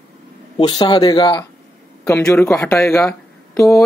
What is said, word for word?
उत्साह देगा, कमजोरी को हटाएगा। तो